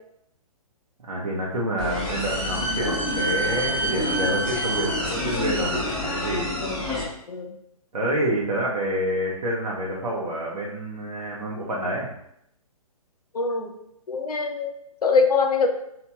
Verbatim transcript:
À, thì nói chung là bây giờ nó kiểu cái điểm về logic công việc nó cũng bây giờ thì tớ thì tớ là về chuyên làm về đấu thầu ở bên ờ, bộ phận đấy. Ừ, cũng nghe cậu thấy ngon đấy cực.